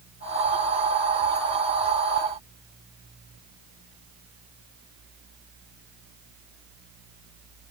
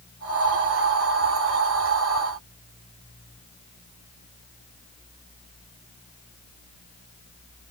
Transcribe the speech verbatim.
(no speech)